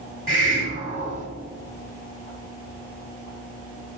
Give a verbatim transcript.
(no speech)